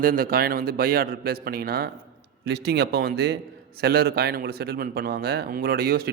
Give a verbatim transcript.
வந்து இந்த காயினை வந்து பை ஆர்டர் ப்ளேஸ் பண்ணிங்கன்னா லிஸ்டிங் அப்போ வந்து செல்லர் காயின் உங்களுக்கு செட்டில்மெண்ட் பண்ணுவாங்க. உங்களோட யூஎஸ்டி